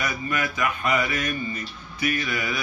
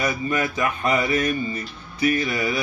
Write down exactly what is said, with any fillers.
قد ما تحارمني.